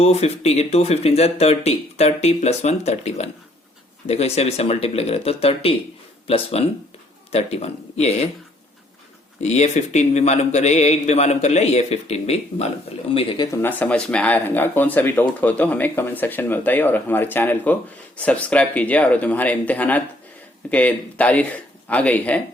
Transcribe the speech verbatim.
To fifty to fifteen जा thirty thirty plus one thirty one देखो इसे भी से मल्टीप्लाई करें तो thirty plus one thirty one ये ये फिफ्टीन भी मालूम कर ले एट भी मालूम कर ले ये फिफ्टीन भी मालूम कर ले। उम्मीद है कि तुमने समझ में आया रहेगा। कौन सा भी डाउट हो तो हमें कमेंट सेक्शन में बताइए और हमारे चैनल को सब्सक्राइब कीजिए। और तुम्हारे इम्तिहानात के तारीख आ गई है